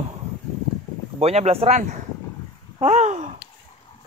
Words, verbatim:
Boynya blasteran. Wow.